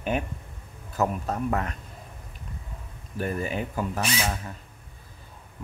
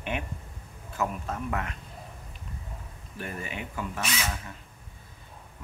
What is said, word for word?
F không tám ba, đây là F không tám ba ha.